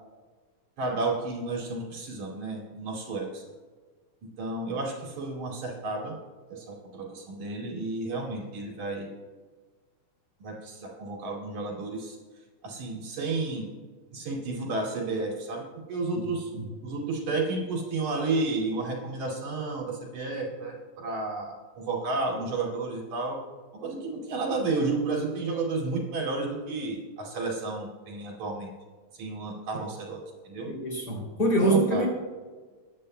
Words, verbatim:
para dar o que nós estamos precisando, né? O nosso Hexa. Então, eu acho que foi uma acertada essa contratação dele e realmente ele vai, vai precisar convocar alguns jogadores assim, sem incentivo da C B F, sabe? Porque os outros, os outros técnicos tinham ali uma recomendação da C B F, né? Para convocar alguns jogadores e tal. Uma coisa que não tinha nada a ver. Hoje o Brasil tem jogadores muito melhores do que a seleção tem atualmente. Sim, uma Carlo Ancelotti, entendeu? Isso. Curioso, porque